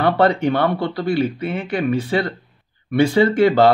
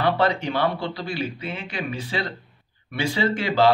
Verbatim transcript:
यहाँ पर इमाम कुर्तुबी लिखते हैं कि मिस्र मिस्र के बाद